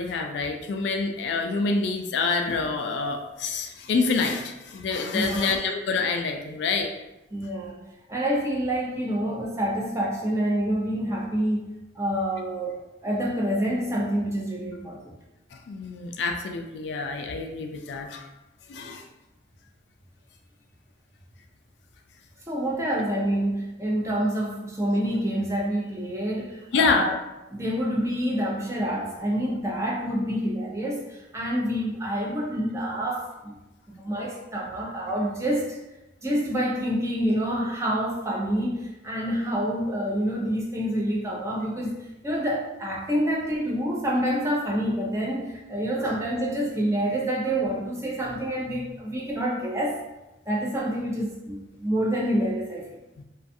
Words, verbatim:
we have, right? Human uh, human needs are uh, infinite. They they're, they're never gonna end, I think, right? Yeah, and I feel like you know satisfaction and you know being happy uh, at the present is something which is really important. Mm, absolutely, yeah, I, I agree with that. So what else? I mean, in terms of so many games that we played, uh, Yeah, there would be Damsharads. I mean, that would be hilarious, and we I would laugh my stomach out just just by thinking, you know, how funny and how uh, you know these things really come up because you know the acting that they do sometimes are funny, but then uh, you know sometimes it's just hilarious that they want to say something and they we cannot guess. That is something which is more than hilarious, I feel.